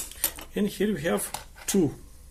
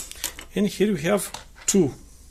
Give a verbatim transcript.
and here we have two.